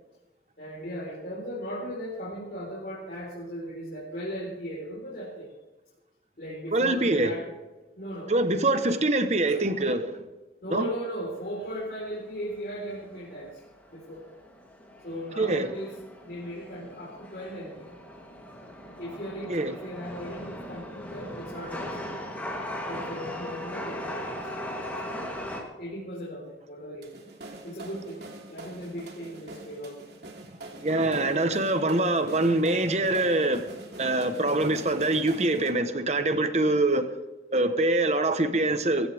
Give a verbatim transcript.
And yeah, in terms of not only that, coming to other part, tax also it is at twelve L P A. Remember that thing? Like before we twelve L P A. had no no So before fifteen L P A, I think. Uh, no no no? no four point five L P A if you had you have to pay tax before. So now it Okay. is they made it un- up to twelve L P A. If you are rich, if Okay. you have earning this company, then it's not taxable. But if you don't earn, then you have to pay tax. eighteen percent of it, whatever you earn. It's a good thing. That is a big thing in this government. Yeah, and also one more, one major uh, uh, problem is for the U P I payments. We can't able to uh, pay a lot of U P Is. Uh,